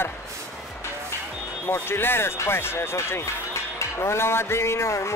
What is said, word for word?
Mochileros, pues, eso sí. No es lo más divino del mundo.